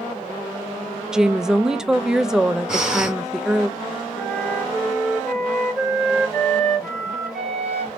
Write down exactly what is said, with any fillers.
Jane was only twelve years old at the time of the early